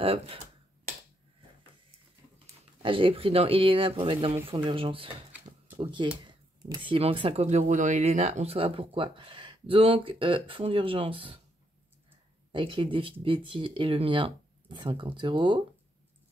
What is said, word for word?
Hop. Ah, j'avais pris dans Elena pour mettre dans mon fonds d'urgence. Ok. S'il manque cinquante euros dans Elena, on saura pourquoi. Donc, euh, fonds d'urgence avec les défis de Betty et le mien, cinquante euros.